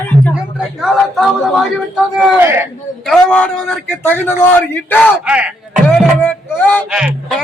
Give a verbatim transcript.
கால தாமதமாகிவிட்டது. களவாடுவதற்கு தகுந்ததோர் இடம்